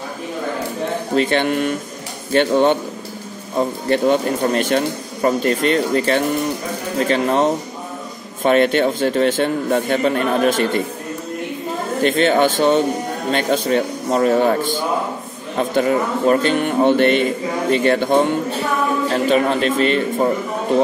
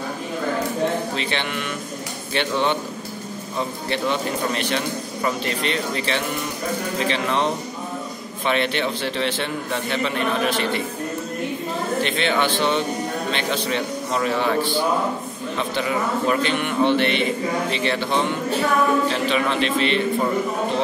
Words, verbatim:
we can get a lot of get a lot of information from T V. We can we can know variety of situation that happen in other city. T V also make us re more relaxed. After working all day, we get home and turn on T V for to